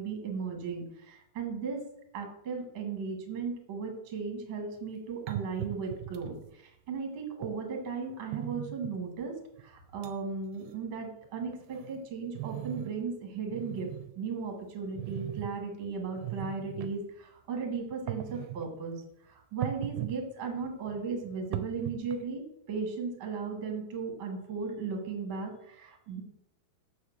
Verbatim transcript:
be emerging. And this active engagement with change helps me to align with growth. And I think over the time, I have also noticed um, that unexpected change often brings hidden gift, new opportunity, clarity about priorities, or a deeper sense of purpose. While these gifts are not always visible immediately, patience allows them to unfold looking back.